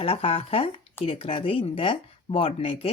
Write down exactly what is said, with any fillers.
அழகாக இருக்கிறது இந்த பாட் நெக்கு.